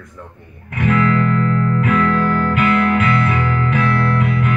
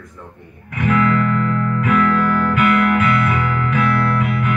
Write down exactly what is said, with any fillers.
There's no need.